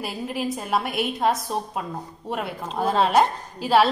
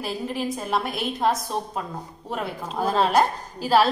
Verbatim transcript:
இந்த இன்கிரிடியன்ஸ் எல்லாமே eight hours choke பண்ணணும், ஊற வைக்கணும். அதனால இது